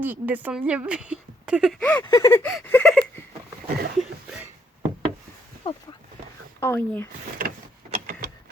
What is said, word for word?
Nigdy są niewinne. Opa. O nie.